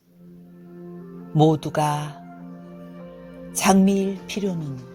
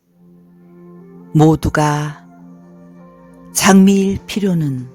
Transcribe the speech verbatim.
모두가 장미일 필요는